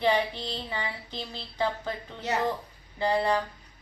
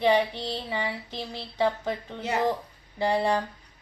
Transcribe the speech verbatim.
Jadi nanti minta petunjuk yeah. dalam